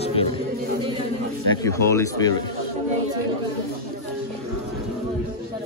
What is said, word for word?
Spirit. Thank you, Holy Spirit.